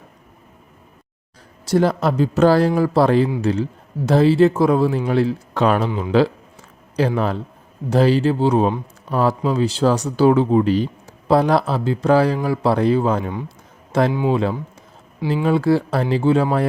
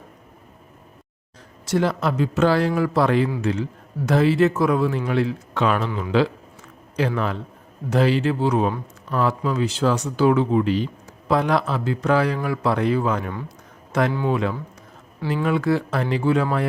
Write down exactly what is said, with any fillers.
ചില അഭിപ്രായങ്ങൾ പറയുന്നതിൽ ധൈര്യക്കുറവ് നിങ്ങളിൽ കാണുന്നുണ്ട്. എന്നാൽ ധൈര്യപൂർവം ആത്മവിശ്വാസത്തോടുകൂടി പല അഭിപ്രായങ്ങൾ പറയുവാനും തന്മൂലം നിങ്ങൾക്ക് അനുകൂലമായ